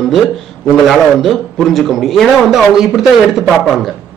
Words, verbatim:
வந்து உங்களால வந்து புரிஞ்சுக்க முடியும். ஏன்னா வந்து அவங்க இப்படித்தான் எடுத்து பார்ப்பாங்க.